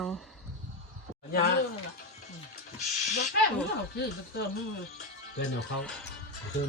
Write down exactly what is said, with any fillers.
ยาบอกแค่ไม่เอาคือจะเติมให้เป็นของเขา